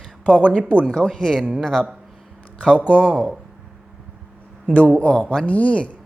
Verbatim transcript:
พอคนญี่ปุ่นเขาเห็นนะครับเขาก็ดูออกว่านี่